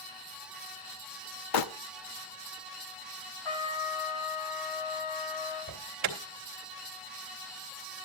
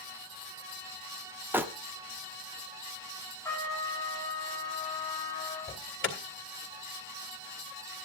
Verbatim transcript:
(no speech)